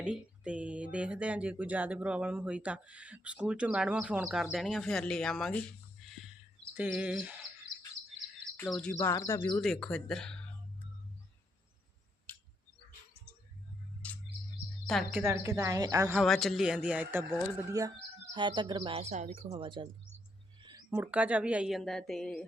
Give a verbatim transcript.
ਤੇ ਦੇਖਦੇ ਹਾਂ ਜੇ ਕੋਈ ਜ਼ਿਆਦਾ ਪ੍ਰੋਬਲਮ ਹੋਈ ਤਾਂ ਸਕੂਲ ਚੋਂ ਮੈਡਮਾਂ ਫੋਨ ਕਰ ਦੇਣੀਆਂ, ਫਿਰ ਲੈ ਆਵਾਂਗੀ। ਤੇ ਲਓ ਜੀ ਬਾਹਰ ਦਾ ਵਿਊ ਦੇਖੋ, ਇੱਧਰ ਤੜਕੇ ਤੜਕੇ ਤਾਂ ਐ ਹਵਾ ਚੱਲੀ ਜਾਂਦੀ ਹੈ, ਤਾਂ ਬਹੁਤ ਵਧੀਆ ਹੈ। ਤਾਂ ਗਰਮੈਸ਼ ਆ, ਦੇਖੋ ਹਵਾ ਚੱਲਦੀ, ਮੁੜਕਾ ਜਾ ਵੀ ਆਈ ਜਾਂਦਾ ਤੇ